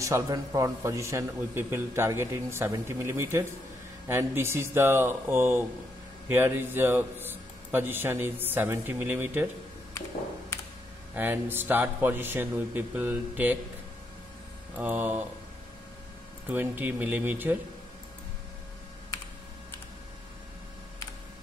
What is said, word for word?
solvent front position we people target in seventy millimeters, and this is the uh, here is uh, position is seventy millimeter, and start position we people take uh, twenty millimeter,